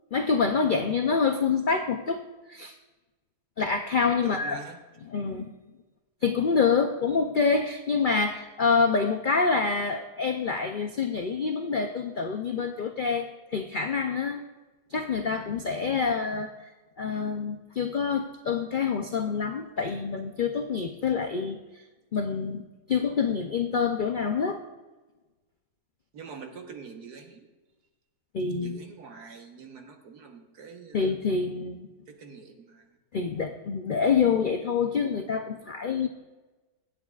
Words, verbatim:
Nói chung là nó dạng như nó hơi full stack một chút, là account nhưng mà ừ. thì cũng được, cũng ok, nhưng mà uh, bị một cái là em lại suy nghĩ cái vấn đề tương tự như bên chỗ Trang, thì khả năng á chắc người ta cũng sẽ uh, uh, chưa có ưng cái hồ sơ mình lắm, tại vì mình chưa tốt nghiệp, với lại mình chưa có kinh nghiệm intern chỗ nào hết. Nhưng mà mình có kinh nghiệm dự án, thì dự án ngoài, nhưng mà nó cũng là một cái thì thì cái kinh nghiệm mà. Thì để, để vô vậy thôi, chứ người ta cũng phải